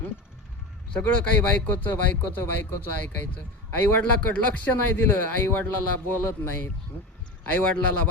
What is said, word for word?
सगळं काही बायकोचं बायकोचं बायकोचं ऐकायचं. आई वडिलाकडे लक्ष नाही दिलं, आई वडिलाला बोलत नाहीत, आई वडिलाला